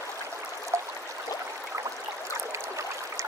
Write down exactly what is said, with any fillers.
(no speech)